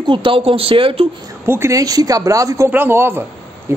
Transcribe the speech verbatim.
dificultar o conserto para o cliente ficar bravo e comprar nova.